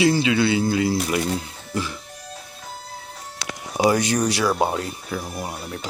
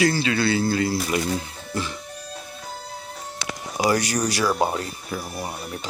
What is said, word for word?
Ding ding ding ding ding. Always use your body. Here, hold on, let me put